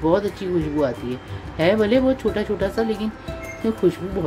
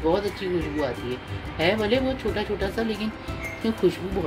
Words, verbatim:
बहुत अच्छी खुशबू आती है है भले बहुत छोटा छोटा सा, लेकिन खुशबू बहुत